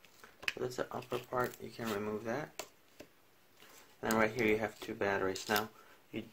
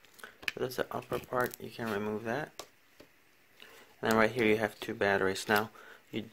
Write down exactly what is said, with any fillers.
That's the upper part, you can remove that. And then right here you have two batteries. Now, you